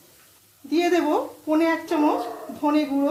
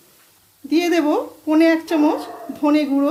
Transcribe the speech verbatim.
দিয়ে দেব পৌনে এক চামচ ধনে গুঁড়ো,